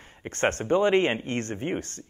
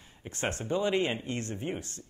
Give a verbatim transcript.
Accessibility and ease of use.